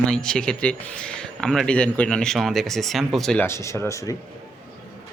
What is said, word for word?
সেক্ষেত্রে আমরা ডিজাইন করি অনেক সময় আমাদের কাছে স্যাম্পল চলে আসে সরাসরি।